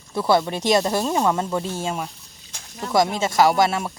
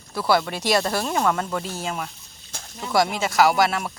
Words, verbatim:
ตุกข่อยบริเที่ยวแต่หึงยังว่ามันบดียังว่าตุกข่อยมีแต่เขาบ้านน้ำ